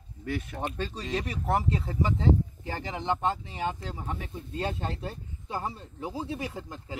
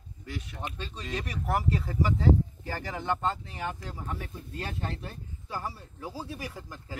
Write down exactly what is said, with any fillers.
और बिल्कुल ये भी कौम की खिदमत है कि अगर अल्लाह पाक ने यहाँ पे हमें कुछ दिया शायद है तो हम लोगों की भी खिदमत करें।